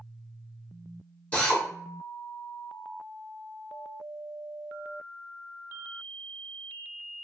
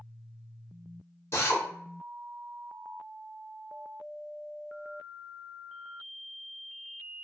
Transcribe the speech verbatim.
(no speech)